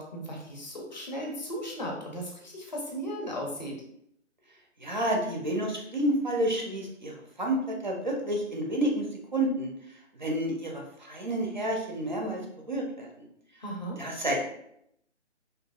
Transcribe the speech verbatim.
weil die so schnell zuschnappt und das richtig faszinierend aussieht. Ja, die Venus-Fliegenfalle schließt ihre Fangblätter wirklich in wenigen Sekunden, wenn ihre feinen Härchen mehrmals berührt werden. Aha. Das